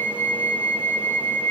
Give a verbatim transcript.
(no speech)